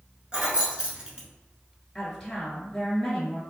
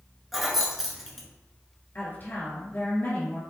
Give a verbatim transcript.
Out of town, there are many more